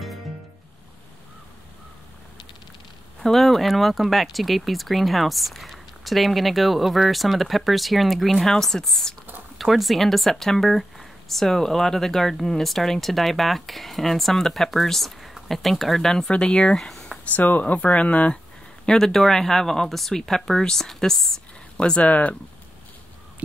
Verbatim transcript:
Hello and welcome back to Gapey's greenhouse. Today I'm going to go over some of the peppers here in the greenhouse. It's towards the end of September, so a lot of the garden is starting to die back, and some of the peppers I think are done for the year. So over in the near the door I have all the sweet peppers. This was a